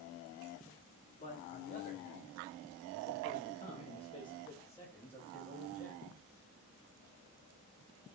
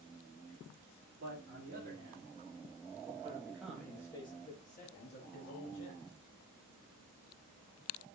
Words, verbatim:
But on the other hand, they will come in the space of fifty seconds of his old jet.